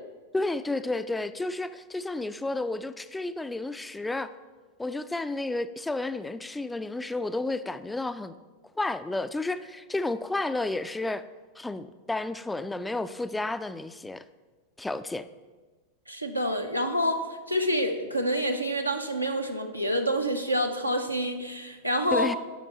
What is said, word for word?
对对对对，就是就像你说的，我就吃一个零食，我就在那个校园里面吃一个零食，我都会感觉到很快乐，就是这种快乐也是很单纯的，没有附加的那些条件。是的，然后就是可能也是因为当时没有什么别的东西需要操心，然后。对。